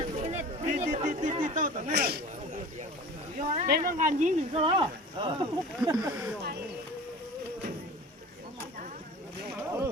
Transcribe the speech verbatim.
Bên nó ngàn dính cho đó.